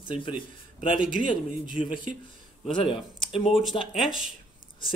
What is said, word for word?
Sempre pra alegria do mendigo aqui. Mas olha, ó. Emote da Ashe.